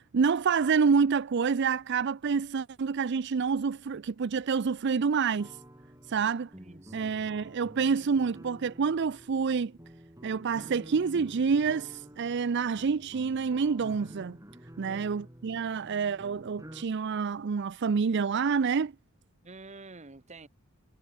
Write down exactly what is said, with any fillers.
não fazendo muita coisa e acaba pensando que a gente não usufru... que podia ter usufruído mais, sabe? Isso. É, eu penso muito, porque quando eu fui, eu passei quinze dias, é, na Argentina, em Mendoza, né? Eu tinha, é, eu, eu tinha uma, uma família lá, né? Hum, entendo.